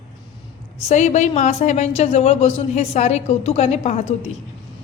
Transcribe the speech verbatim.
सईबाई माँसाहेबांच्या जवळ बसून हे सारे कौतुकाने पाहत होती.